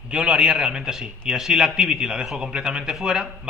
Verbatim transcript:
yo lo haría realmente así. Y así la activity la dejo completamente fuera,